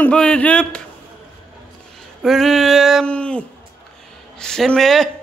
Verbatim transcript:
bölüp böyle semih